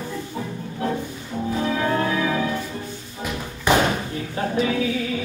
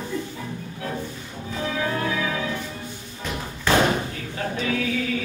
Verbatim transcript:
Exactly.